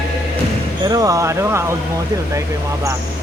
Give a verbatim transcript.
Pero uh, ano nga, old model tayo ko yung mga back.